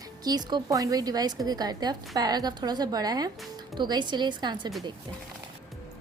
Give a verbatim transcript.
कि इसको point wise divide करके काटते हैं। अब पैराग्राफ थोड़ा सा बड़ा है, तो गाइस चलिए इसका आंसर भी देखते हैं।